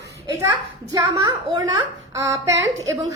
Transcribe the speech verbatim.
এটা জামা, ওড়না, প্যান্ট এবং